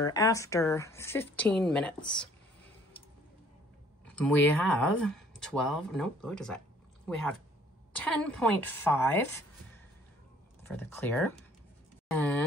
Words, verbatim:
after fifteen minutes. We have twelve, nope, what is that? We have ten point five for the clear. And